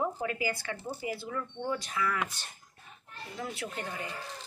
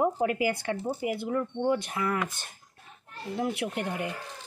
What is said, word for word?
পরে পেঁয়াজ কাটবো। পেঁয়াজগুলোর পুরো ঝাঁঝ একদম চোখে ধরে।